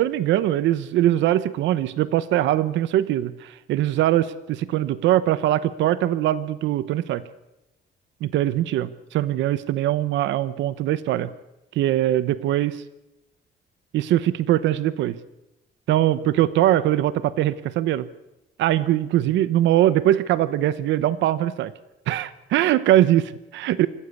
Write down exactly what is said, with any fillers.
eu não me engano, eles, eles usaram esse clone, isso eu posso estar errado, eu não tenho certeza. Eles usaram esse, esse clone do Thor para falar que o Thor estava do lado do, do Tony Stark. Então eles mentiram. Se eu não me engano, isso também é, uma, é um ponto da história. Que é depois... Isso fica importante depois. Então, porque o Thor, quando ele volta pra Terra, ele fica sabendo. Ah, inclusive, numa, depois que acaba a Guerra Civil, ele dá um pau no Tony Stark. Por causa disso.